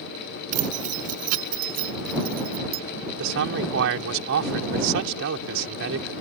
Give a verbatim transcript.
The sum required was offered with such delicacy that it